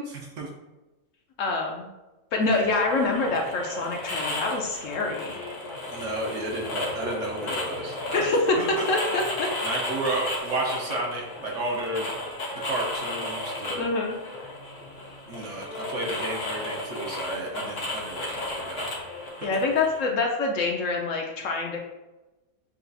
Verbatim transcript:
Um, but no, yeah, I remember that first Sonic trailer. That was scary. No, yeah, I didn't know, I didn't know what it was. And I grew up watching Sonic, like all the, the cartoons. The, mm-hmm. You know, I played the games and everything too, so I, I didn't, I didn't really watch it. Yeah, I think that's the that's the danger in like trying to